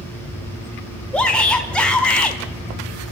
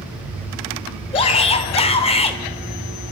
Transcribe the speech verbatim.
What are you doing?